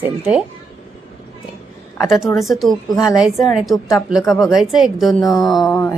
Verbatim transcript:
ते आता थोडंसं तूप घालायचं आणि तूप तापलं का बघायचं एक दोन